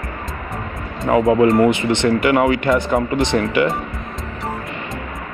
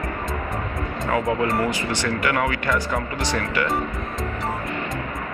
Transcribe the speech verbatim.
Now bubble moves to the center. Now it has come to the center.